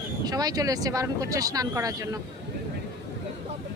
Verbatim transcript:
সবাই চলে এসছে, বারণ করছে স্নান করার জন্য।